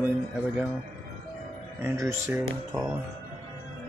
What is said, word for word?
Abigail, Andrew, Sarah, Tyler.